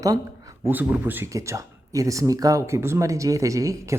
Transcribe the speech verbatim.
어떤 모습으로 볼 수 있겠죠. 이해됐습니까? 오케이, 무슨 말인지 이해되지?